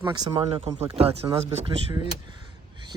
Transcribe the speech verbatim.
Максимальна комплектація. У нас безключові